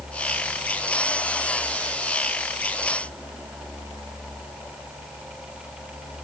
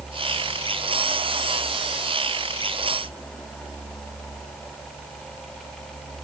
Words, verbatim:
(no speech)